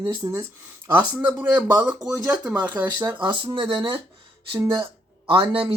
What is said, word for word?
bilirsiniz. Aslında buraya balık koyacaktım arkadaşlar. Asıl nedeni şimdi annem